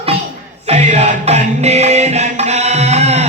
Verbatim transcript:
செய்யார் கண்ணே நன்னா